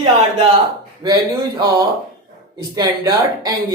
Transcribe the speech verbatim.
These are the values of standard angle.